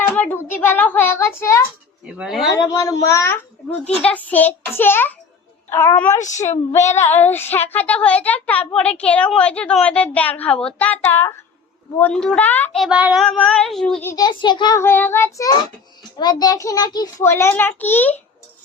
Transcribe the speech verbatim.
আমার রুটি বেলা হয়ে গেছে, এবারে আমার মা রুটিটা সেকছে। আমার শেখাটা হয়ে যাক, তারপরে কেরম হয়েছে তোমাদের দেখাবো। টাটা বন্ধুরা, এবার আমার রুটিটা শেখা হয়ে গেছে, এবার দেখি নাকি ফোলে নাকি।